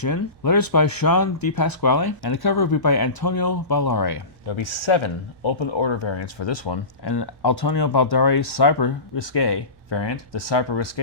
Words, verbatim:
Letters by Jean Di Pasquale, and the cover will be by Antonio Baldari. There'll be seven open order variants for this one, and Antonio Baldari's Cyber Risque variant, the Cyber Risque